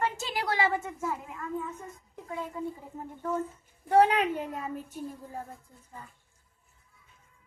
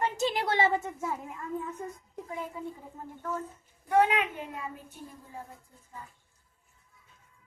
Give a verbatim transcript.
पण चिनी गुलाबाचंच झाड आहे. आम्ही असंच तिकडे एक इकडे म्हणजे दोन दोन आणलेले आम्ही चिनी गुलाबाचं झाड.